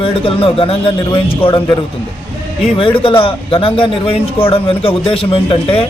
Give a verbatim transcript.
వేడుకలను ఘనంగా నిర్వహించుకోవడం జరుగుతుంది. ఈ వేడుకల ఘనంగా నిర్వహించుకోవడం వెనుక ఉద్దేశం ఏంటంటే